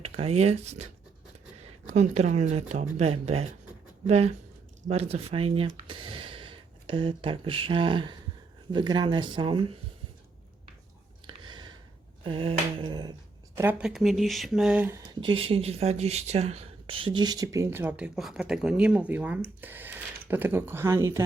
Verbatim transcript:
Jest kontrolne to B, B, B, bardzo fajnie. Yy, także wygrane są. Yy, drapek mieliśmy dziesięć, dwadzieścia, trzydzieści pięć złotych, bo chyba tego nie mówiłam. Do tego, kochani, ten